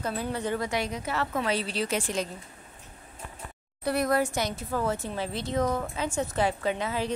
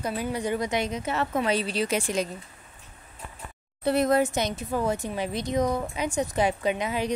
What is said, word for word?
Comment में ज़रूर बताइएगा कि आपको हमारी वीडियो कैसी लगी। तो viewers, thank you for watching my video and subscribe करना हर